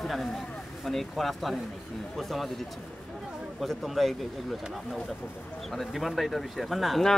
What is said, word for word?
আনেন নাই মানে খরাস তো আনেন নাই পয়সা আমাদের দিচ্ছেন পয়সা তোমরা এগুলো চালাও আমরা ওটা করবো মানে ডিমান্ডটা এটা বেশি আছে না